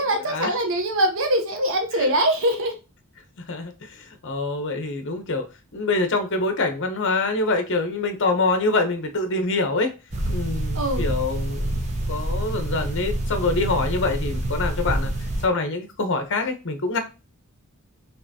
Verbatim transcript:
là chắc chắn là nếu như mà biết thì sẽ bị ăn chửi đấy. Ờ, vậy thì đúng kiểu bây giờ trong cái bối cảnh văn hóa như vậy, kiểu như mình tò mò như vậy mình phải tự tìm hiểu ấy. Ừ, ừ. Kiểu có dần dần đi, xong rồi đi hỏi như vậy thì có làm cho bạn là sau này những câu hỏi khác ấy mình cũng ngại.